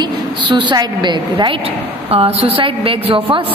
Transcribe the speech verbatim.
suicide bag, right? Uh, suicide bags of a